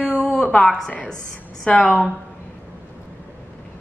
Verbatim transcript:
two boxes. So